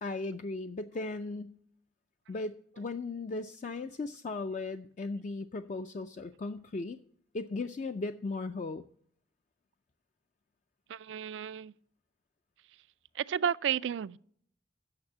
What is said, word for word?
I agree. But then, but when the science is solid and the proposals are concrete, it gives you a bit more hope. Mm, it's about creating